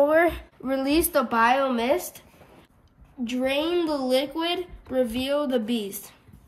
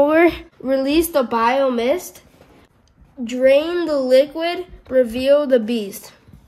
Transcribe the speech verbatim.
Release the biomist. Drain the liquid. Reveal the beast.